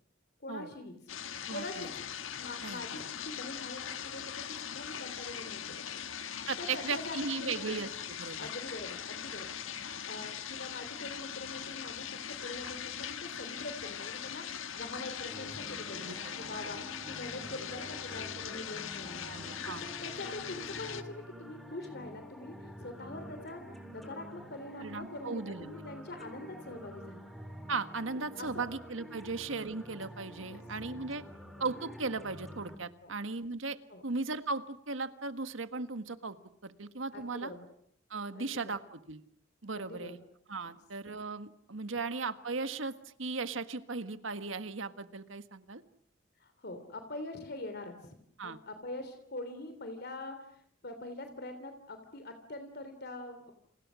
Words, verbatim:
कोणाशी कोणाशी प्रत्येक व्यक्ती ही वेगळी असते. बरोबर. अगदी बरोबर, अगदी बरोबर. अ, किंवा माझी काही मित्र-मैत्रिणी माझ्यापेक्षा पूर्णपणे सेलिब्रेट करतात आणि त्यांना जमान्यात प्रशंसा केली पाहिजे, की "बाबा, तू मेहनत करतोय तर तुला याच्यामध्ये यश मिळालं." हां. त्याच्यामुळे तुमचं पण हेच नाही की तुम्ही खुश राहिलात, तुम्ही स्वतःवर त्याचा नकारात्मक परिणाम न परिणाम करून होऊ घेता दिलं तुम्ही पाहिजे. त्यांच्या आनंदात सहभागी झाला. हां, आनंदात असं सहभागी केलं पाहिजे, शेअरिंग केलं पाहिजे येस. आणि म्हणजे कौतुक केलं पाहिजे थोडक्यात. आणि म्हणजे हो. तुम्ही जर कौतुक केलात, तर दुसरे पण तुमचं कौतुक करतील किंवा अगदी तुम्हाला बरोबर. अ, अगदी दिशा बरोबर. दाखवतील. अगदी बरोबर आहे. बरोबर. हां, येस. तर अ, म्हणजे आणि अपयशच ही यशाची पहिली पायरी आहे, याबद्दल काही सांगाल? हो, अपयश हे येणारच. हां, मग अपयश कोणीही पहिल्या प पहिल्याच प्रयत्नात अगदी अत्यंतरित्या